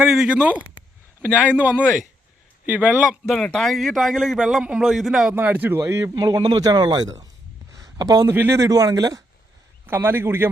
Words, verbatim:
അങ്ങനെ ഇരിക്കുന്നു. അപ്പം ഞാൻ ഇന്ന് വന്നതേ ഈ വെള്ളം ഇതാണ് ടാങ്ക്, ഈ ടാങ്കിലേക്ക് വെള്ളം നമ്മൾ ഇതിനകത്ത് അടിച്ചിടുക. ഈ നമ്മൾ കൊണ്ടുവന്ന് വെച്ചാണ് വെള്ളം ഇത്. അപ്പോൾ ഒന്ന് ഫില്ല് ചെയ്ത് ഇടുവാണെങ്കിൽ കന്നാലിക്ക് കുടിക്കാൻ